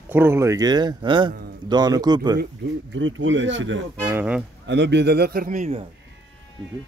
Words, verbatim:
quruqlarga, ha? Doni ko'pi. Duri to'la ichida. Aha. Ana bedalar qirq mingdan.